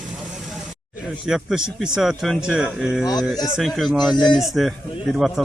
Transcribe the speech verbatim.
Evet, yaklaşık bir saat önce e, Esenköy mahallemizde bir vatandaş